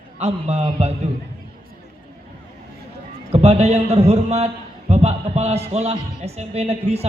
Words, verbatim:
Amma ba'du. Kepada yang terhormat Bapak Kepala Sekolah S M P Negeri